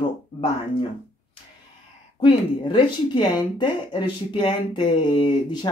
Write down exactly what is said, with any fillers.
bagno. Quindi recipiente, recipiente diciamo